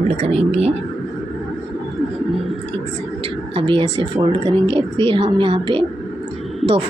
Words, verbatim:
Fold करेंगे एक second. अभी ऐसे फोल्ड करेंगे, फिर हम यहाँ पे दो